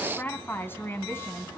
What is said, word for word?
gratifies her ambition